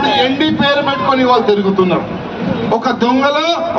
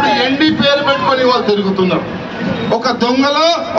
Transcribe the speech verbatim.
ఎండి పేరు పెట్టుకొని వాళ్ళు తిరుగుతున్నారు. ఒక దొంగలో